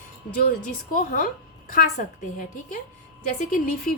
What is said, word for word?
जो जिसको हम खा सकते हैं, ठीक है। जैसे कि लीफी